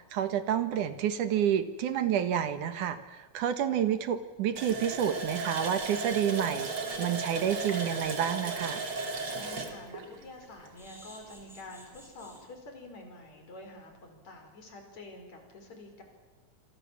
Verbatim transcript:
เขาจะต้องเปลี่ยนทฤษฎีที่มันใหญ่ๆนะคะเขาจะมีวิธุวิธีพิสูจน์ไหมคะว่าทฤษฎีใหม่มันใช้ได้จริงยังไงบ้างนะคะใช่ค่ะนักวิทยาศาสตร์เนี่ยก็จะมีการทดสอบทฤษฎีใหม่ๆโดยหาผลต่างที่ชัดเจนกับทฤษฎีเก่า